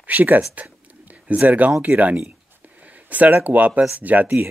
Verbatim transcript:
शिकस्त। जरगांव की रानी। सड़क वापस जाती है।